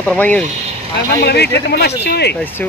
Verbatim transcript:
നമ്മളെ വീട്ടിലെത്തുമ്പോൾ നശിച്ചു പോയി.